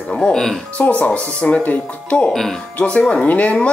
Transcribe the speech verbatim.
けども、うん、捜査を進めていくと、うん、女性はにねんまえ